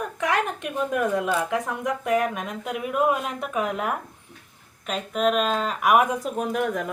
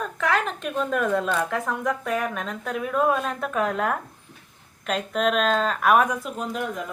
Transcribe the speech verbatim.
काय नक्की गोंधळ झाला काय समजाक तयार नाही. नंतर व्हिडिओ वाल्यांत कळला काय तर आवाजाचं गोंधळ झालं.